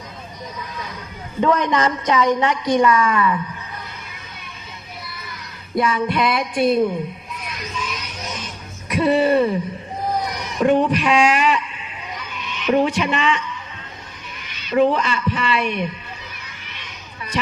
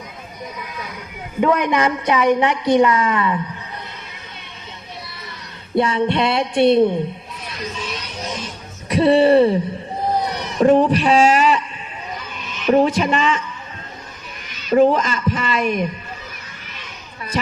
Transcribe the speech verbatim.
ด้วยน้ำใจนักกีฬาอย่างแท้จริงคือรู้แพ้รู้ชนะรู้อภัย